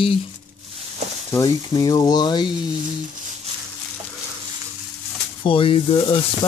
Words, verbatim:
Take me away. Find a